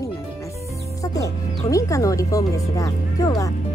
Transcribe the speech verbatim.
になります。さて、古民家のリフォームですが、今日は